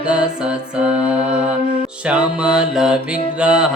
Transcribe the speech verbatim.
सा श्यामल विग्रह